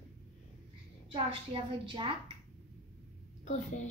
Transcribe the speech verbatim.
Josh, do you have a jack? Go fish.